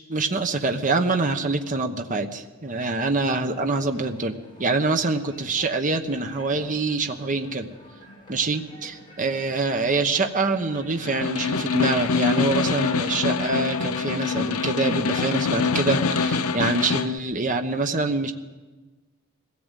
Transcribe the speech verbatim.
مش ناقصة كلف يا عم، انا هخليك تنظف عادي. يعني انا انا هظبط الدنيا. يعني انا مثلا كنت في الشقة ديت من حوالي شهرين كده. ماشي. آه، هي الشقة نظيفة يعني، مش اللي في دماغك. يعني هو مثلا الشقة كان فيها ناس قبل كده، بيبقى فيها ناس بعد كده. يعني مش ال- يعني مثلا مش